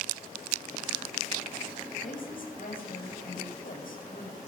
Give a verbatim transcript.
This is